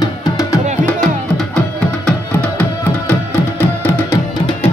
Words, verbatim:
(no speech)